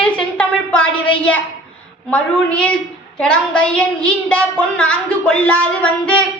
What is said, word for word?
செந்தமிழ் பாடி வைய மறுநீள் ஜடங்கையன் ஈந்த பொன் ஆங்கு கொள்ளாது வந்து